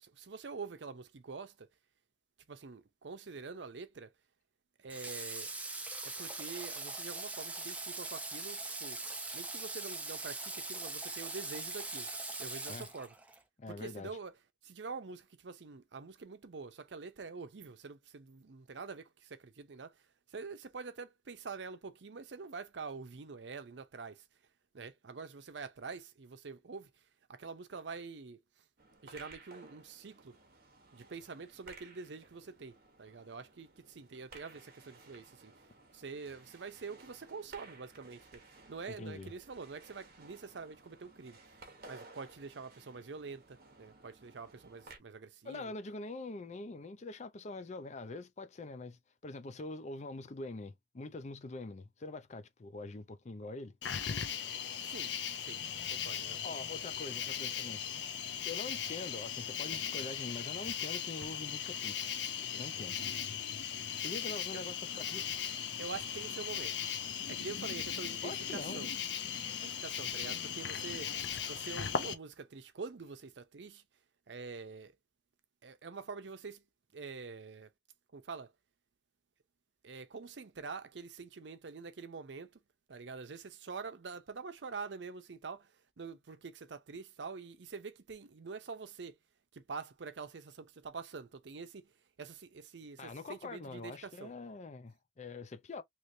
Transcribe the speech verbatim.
se você ouve aquela música e gosta, tipo assim, considerando a letra, é, é porque você de alguma forma se identifica com aquilo, tipo, nem que você não, não pratique aquilo, mas você tem o desejo daquilo. Eu vejo dessa é. forma. Porque é senão, se tiver uma música que, tipo assim, a música é muito boa, só que a letra é horrível, você não, você não tem nada a ver com o que você acredita, nem nada, você, você pode até pensar nela um pouquinho, mas você não vai ficar ouvindo ela, indo atrás, né? Agora, se você vai atrás e você ouve, aquela música ela vai gerar meio que um, um ciclo de pensamento sobre aquele desejo que você tem, tá ligado? Eu acho que, que sim, tem, tem a ver essa questão de influência, assim. Você, você vai ser o que você consome, basicamente. Né? Não, é, não é que nem você falou, não é que você vai necessariamente cometer um crime, mas pode te deixar uma pessoa mais violenta, né? Pode te deixar uma pessoa mais, mais agressiva. Não, eu não digo nem, nem, nem te deixar uma pessoa mais violenta. Às vezes pode ser, né? Mas, por exemplo, você ouve uma música do Eminem, muitas músicas do Eminem, você não vai ficar, tipo, agir um pouquinho igual a ele? Sim, sim, concordo. Né? Ó, outra coisa, outra coisa também. Eu não entendo, assim, você pode discordar de mim, mas eu não entendo quem ouve música triste. Não entendo. Por que nós vamos um negócio pra ficar triste? Eu acho que tem o seu momento. É que eu falei, a questão de identificação. Identificação, tá ligado? Porque você, você ouvir uma música triste quando você está triste, é, é uma forma de vocês, é, como fala? É, concentrar aquele sentimento ali naquele momento, tá ligado? Às vezes você chora, dá, pra dar uma chorada mesmo, assim, tal, no, por que que você tá triste e tal, e, e você vê que tem, não é só você que passa por aquela sensação que você tá passando. Então tem esse, essa, esse, esse ah, sentimento concordo, de identificação. É, é, isso é pior.